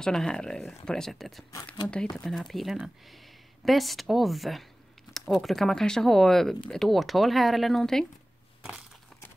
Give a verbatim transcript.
såna här på det sättet. Jag har inte hittat den här pilen än. Best of. Och då kan man kanske ha ett årtal här eller någonting.